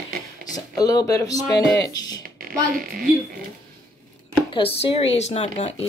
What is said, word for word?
So a little bit of spinach. Mine looks beautiful. Because Siri is not going to eat